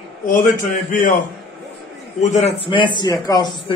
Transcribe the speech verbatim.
Odličan je bio udarac Mesija, kao što ste